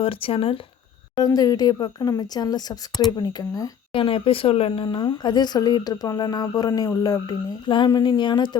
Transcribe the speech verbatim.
Our channel தொடர்ந்து video பார்க்க நம்ம சேனலை சப்ஸ்கிரைப் பண்ணிக்கோங்க. ஏன்னா எபிசோடில் என்னென்னா கதை சொல்லிக்கிட்டு இருப்பான்ல, நான் போகிறேனே உள்ள அப்படின்னு பிளான் பண்ணி ஞானத்தை